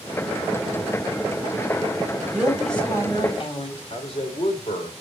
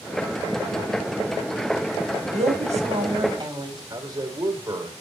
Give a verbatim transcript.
How does that wood burn?